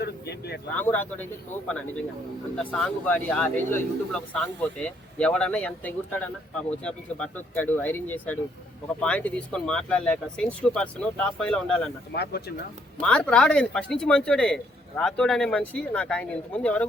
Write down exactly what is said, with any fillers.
రాము రాథోడ్ అయితే తోపన నిజంగా అంత సాంగ్ పాడి ఆ రేంజ్ లో యూట్యూబ్ లో ఒక సాంగ్ పోతే ఎవడన్నా ఎంత ఎగురుతాడన్నా పాపం వచ్చినప్పటి నుంచి బట్టలు ఉతికాడు ఐరన్ చేశాడు ఒక పాయింట్ తీసుకొని మాట్లాడలేక సెన్సిటివ్ పర్సన్ టాప్ ఫైవ్ లో ఉండాలన్న మార్పు వచ్చిందా మార్పు రావడం ఫస్ట్ నుంచి మంచోడే రాథోడ్ అనే మనిషి నాకు ఆయన ఇంతకుముందు ఎవరు